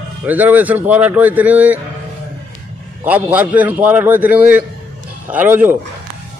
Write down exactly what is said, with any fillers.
reservation పోరాటం అయితేనేవి, కాపు corporation పోరాటం అయితేనేవి, ఆ రోజు